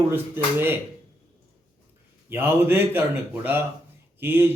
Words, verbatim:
ಉಳಿಸ್ತೇವೆ. ಯಾವುದೇ ಕಾರಣ ಕೂಡ ಈ